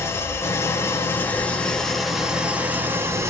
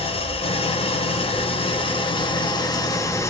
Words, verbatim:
(no speech)